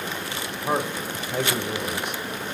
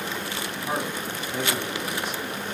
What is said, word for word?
Perfect.